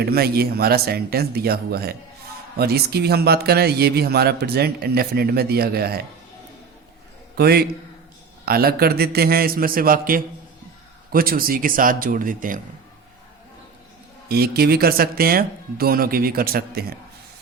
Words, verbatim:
में ये हमारा सेंटेंस दिया हुआ है। और इसकी भी हम बात करें, ये भी हमारा प्रेजेंट इंडेफिनिट में दिया गया है। कोई अलग कर देते हैं इसमें से वाक्य, कुछ उसी के साथ जोड़ देते हैं। एक के भी कर सकते हैं, दोनों के भी कर सकते हैं।